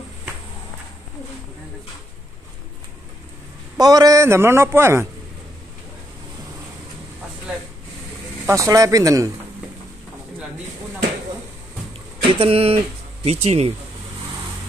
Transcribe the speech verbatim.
Powere ndamel nopo ya, Mas? Pas lab. Pas lab pinten? sembilan ribu enam ribu. Pinten biji nih?